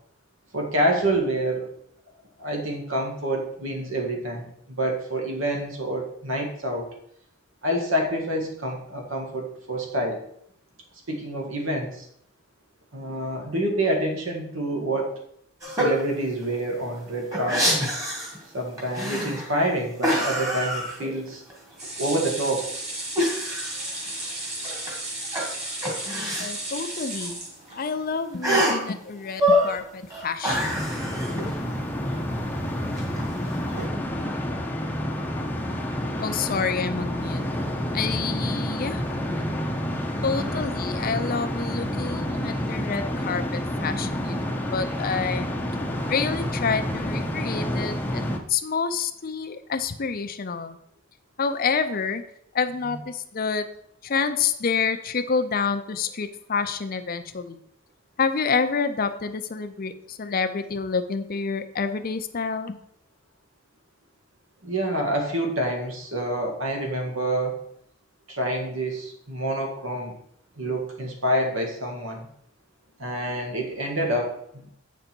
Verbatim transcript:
For casual wear, I think comfort wins every time. But for events or nights out, I'll sacrifice com- uh, comfort for style. Speaking of events, uh, do you pay attention to what celebrities wear on red carpets? Sometimes it's inspiring, but other times it feels over the top. Uh, totally. I love looking at red carpet fashion. Oh, sorry, I'm on mute. I, yeah, totally. I love looking at the red carpet fashion, you know, but I really try to recreate it. It's mostly aspirational. However, I've noticed that trends there trickle down to street fashion eventually. Have you ever adopted a celebra- celebrity look into your everyday style? Yeah, a few times. Uh, I remember trying this monochrome look inspired by someone, and it ended up